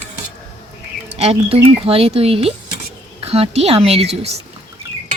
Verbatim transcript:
একদম ঘরে তৈরি খাঁটি আমের জুস।